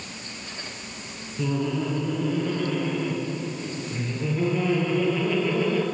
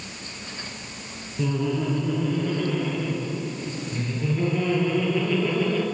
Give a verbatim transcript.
(no speech)